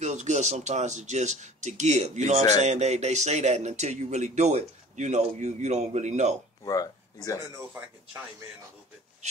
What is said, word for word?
feels good sometimes to just to give. You know exactly. what I'm saying? They they say that, and until you really do it, you know, you, you don't really know. Right. Exactly. I want to know if I can chime in a little bit.